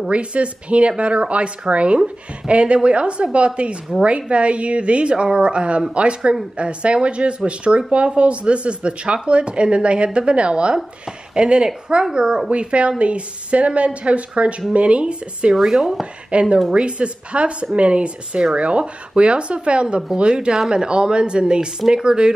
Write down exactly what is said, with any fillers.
Reese's peanut butter ice cream. And then we also bought these Great Value. These are um, ice cream uh, sandwiches with stroopwafels. This is the chocolate, and then they had the vanilla. And then at Kroger, we found these Cinnamon Toast Crunch Minis cereal and the Reese's Puffs Minis cereal. We also found the Blue Diamond Almonds and the Snickerdoodle